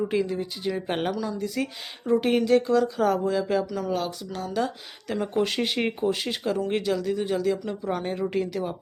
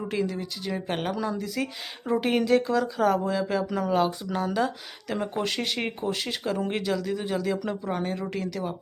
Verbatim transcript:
Routine ਦੇ ਵਿੱਚ ਜਿਵੇਂ ਪਹਿਲਾਂ ਬਣਾਉਂਦੀ ਸੀ। रूटीन ਜੇ ਇੱਕ ਵਾਰ ਖਰਾਬ ਹੋਇਆ ਪਿਆ ਆਪਣਾ ਵਲੌਗਸ ਬਣਾਉਣ ਦਾ, ਤੇ ਮੈਂ ਕੋਸ਼ਿਸ਼ ਹੀ ਕੋਸ਼ਿਸ਼ ਕਰੂੰਗੀ ਜਲਦੀ ਤੋਂ ਜਲਦੀ ਆਪਣੇ ਪੁਰਾਣੇ रूटीन ਤੇ ਵਾਪਸ